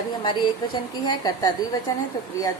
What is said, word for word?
हमारी एक वचन की है, कर्ता द्विवचन है, तो क्रिया